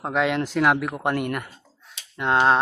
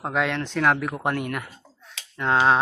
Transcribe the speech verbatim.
Kagaya ng sinabi ko kanina na